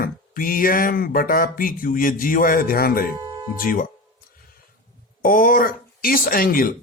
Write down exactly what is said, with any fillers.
P M बटा P Q, ये जीवा है, ध्यान रहे जीवा। और इस एंगल